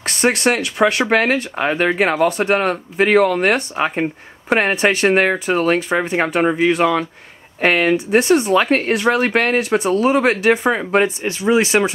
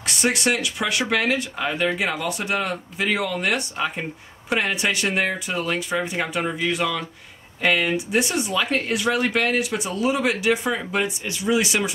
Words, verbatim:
Six inch pressure bandage. Uh, there again, I've also done a video on this. I can put an annotation there to the links for everything I've done reviews on. And this is like an Israeli bandage, but it's a little bit different, but it's, it's really similar to